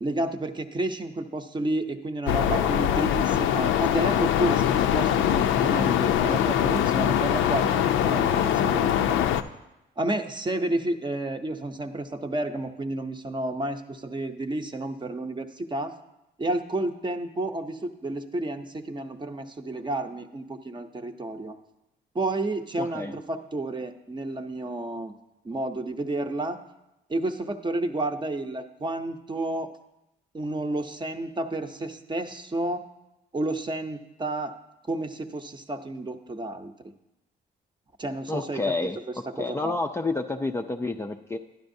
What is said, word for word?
legato perché cresce in quel posto lì e quindi è una roba bellissima, ma è postura a me se verifi- eh, io sono sempre stato a Bergamo, quindi non mi sono mai spostato di, di lì se non per l'università, e al col tempo ho vissuto delle esperienze che mi hanno permesso di legarmi un pochino al territorio. Poi c'è un altro Ok. fattore nel mio modo di vederla, e questo fattore riguarda il quanto uno lo senta per se stesso o lo senta come se fosse stato indotto da altri. Cioè, non so se hai capito Ok, questa ok. cosa No, no, qua. ho capito, ho capito, ho capito, perché